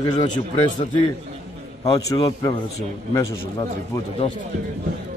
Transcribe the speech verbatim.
Kaže da ću prestati, ali ću da otpevam recimo mesečno, dva, tri puta, dosta.